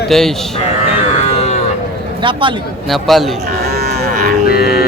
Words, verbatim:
তেইশ নেপালি নেপালি